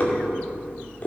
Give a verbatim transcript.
(no speech)